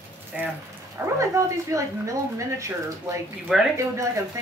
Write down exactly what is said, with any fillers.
Damn. I really thought these would be like little miniature, like... You ready? It would be like a thing.